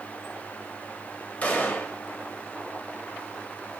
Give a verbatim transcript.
(no speech)